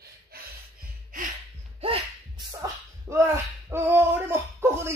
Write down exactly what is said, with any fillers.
さあ、うわ、俺もここで